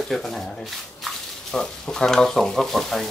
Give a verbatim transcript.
เจอปัญหาเลยก็ทุกครั้งเราส่งก็ปลอดภัย